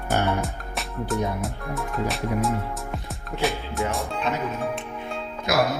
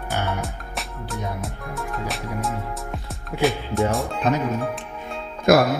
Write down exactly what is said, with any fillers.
อ่ามีตัวอย่างไหมตัวอย่างก็ยังไม่มีโอเคเดี๋ยวทำให้ดูก่อน